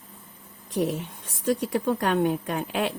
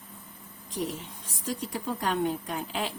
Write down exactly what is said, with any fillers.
Oke, okay, setelah kita pun kami akan add